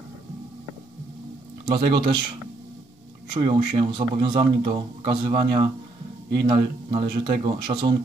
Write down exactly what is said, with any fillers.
Dlatego też czują się zobowiązani do okazywania jej należytego szacunku.